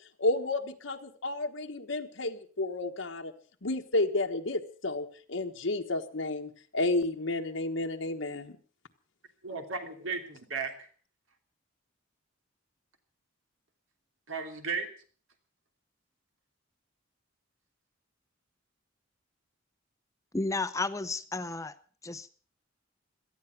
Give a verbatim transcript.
Oh Lord, because it's already been paid for, oh God, we say that it is so. In Jesus' name, amen and amen and amen. Well, Prophet Gates is back. Prophet Gates. No, I was uh, just